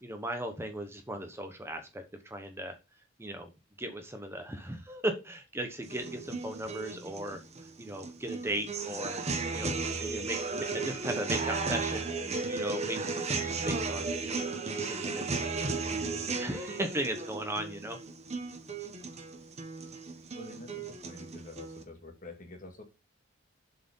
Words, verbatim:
you know, my whole thing was just more the social aspect of trying to, you know, get with some of the, get, like I said, get get some phone numbers or, you know, get a date or, you know, maybe make, make just have a make out session, you know, based, based on, you know, everything that's going on, you know. Well, and that's also fine because that also does work, but I think it's also